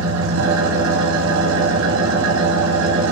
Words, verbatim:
(no speech)